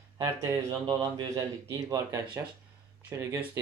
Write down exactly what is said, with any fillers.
Her televizyonda olan bir özellik değil bu arkadaşlar. Şöyle göstereyim.